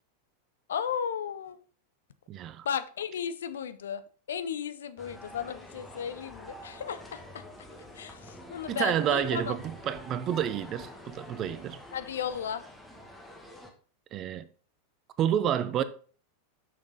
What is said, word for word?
Aa, Ya. bak en iyisi buydu. En iyisi buydu. Sana bir şey söyleyeyim mi? Bunu Bir ben tane daha geliyor. Bak, duymadım. bak, bak bu da iyidir. Bu da, bu da iyidir. Hadi yolla. Ee, kolu var, ba-